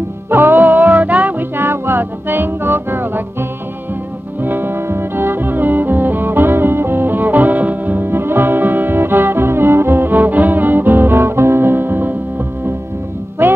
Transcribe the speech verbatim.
Lord, I wish I was a single girl again.